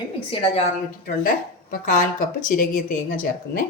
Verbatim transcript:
മിക്സിയുടെ ജാറിലിട്ടിട്ടുണ്ട്. ഇപ്പോൾ കാൽ കപ്പ് ചിരകിയ തേങ്ങ ചേർക്കുന്നേ.